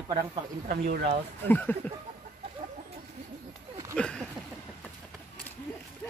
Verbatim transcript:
Parang pang intramurals.